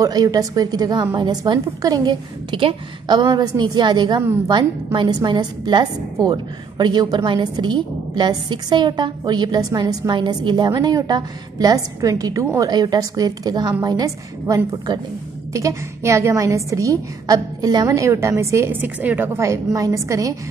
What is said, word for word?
और iota square की जगह हम माइनस वन पुट करेंगे, ठीक है। अब हमारे पास नीचे आ जाएगा one minus minus plus four, और ये ऊपर minus three plus six iota, और ये plus minus minus eleven iota plus twenty two, और आयोटा स्क्वायर की जगह हम माइनस वन पुट कर देंगे, ठीक है। ये आ गया माइनस थ्री। अब इलेवन आयोटा में से सिक्स आयोटा को फाइव माइनस करें